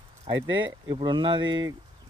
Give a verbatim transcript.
అయితే ఇప్పుడు ఉన్నది